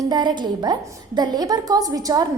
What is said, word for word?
indirect labor, the labor costs which are